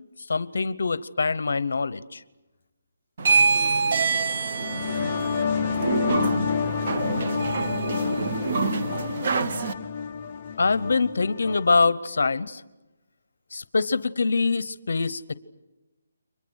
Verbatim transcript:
something to expand my knowledge. I've been thinking about science, specifically space